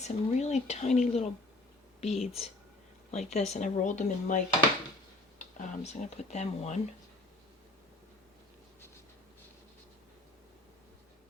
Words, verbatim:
some really tiny little beads like this, and I rolled them in mica. Um, so I'm going to put them one.